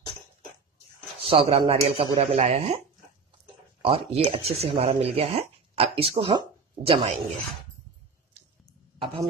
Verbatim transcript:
सौ ग्राम नारियल का बूरा मिलाया है और ये अच्छे से हमारा मिल गया है। अब इसको हम जमाएंगे। अब हम